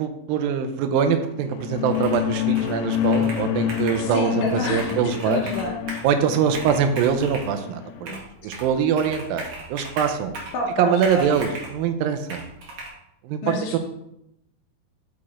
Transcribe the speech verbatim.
Por por, eh, vergonha, porque tem que apresentar o trabalho dos filhos, não é, na escola, ou tem que Sim, ajudá-los a verdade, fazer pelos é pais, verdade. ou então são eles que fazem por eles, eu não faço nada por eles. Eu estou ali a orientar, eles que façam, Tal fica à maneira exato. deles, não me interessa. O que importa é Mas que eu